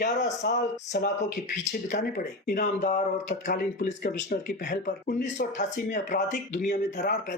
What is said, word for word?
ग्यारह साल सलाखों के पीछे बिताने पड़े। इनामदार और तत्कालीन पुलिस कमिश्नर की पहल पर उन्नीस सौ अट्ठासी में आपराधिक दुनिया में दरार पैदा